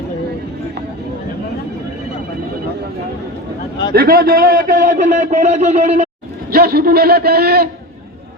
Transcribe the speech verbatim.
देखो जोड़ा कोणाच्या जोडीला जे सुटून गेलं ते